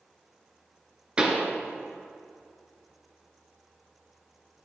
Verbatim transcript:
(no speech)